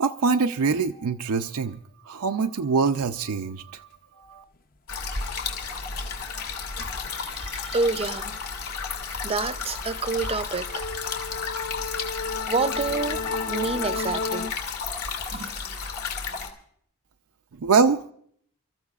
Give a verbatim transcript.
I find it really interesting how much the world has changed. Oh, yeah, that's a cool topic. What do you mean exactly? Well,